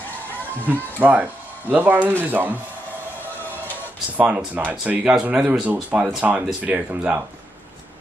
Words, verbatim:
Right, Love Island is on. It's the final tonight, so you guys will know the results by the time this video comes out.